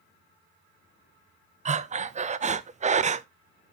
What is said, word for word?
(no speech)